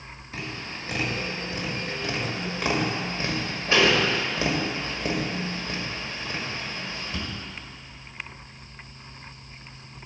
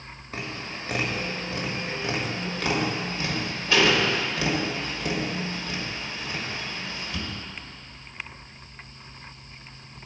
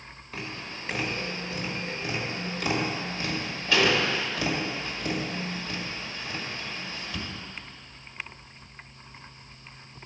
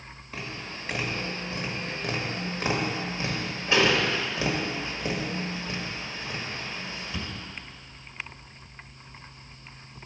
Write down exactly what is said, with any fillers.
(no speech)